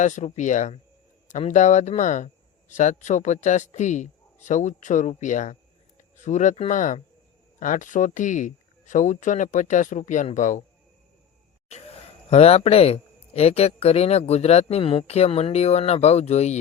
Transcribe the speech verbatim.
પચાસ રૂપિયા, અમદાવાદમાં સાતસો પચાસથી ચૌદસો રૂપિયા, સુરતમાં આઠસોથી ચૌદસો ને પચાસ રૂપિયાનો ભાવ। હવે આપણે એક એક કરીને ગુજરાતની મુખ્ય મંડીઓના ભાવ જોઈએ।